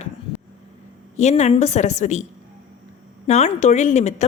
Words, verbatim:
என் அன்பு சரஸ்வதி, நான் தொழில் நிமித்தம்